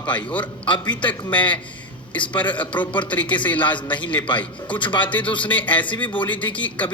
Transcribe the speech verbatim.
पाई और अभी तक मैं इस पर प्रॉपर तरीके से इलाज नहीं ले पाई। कुछ बातें तो उसने ऐसी भी बोली थी कि कभी